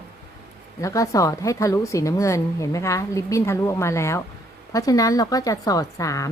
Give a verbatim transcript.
แล้วก็สอดให้ทะลุสีน้ำเงินเห็นไหมคะริบบิ้นทะลุออกมาแล้วเพราะฉะนั้นเราก็จะสอดสาม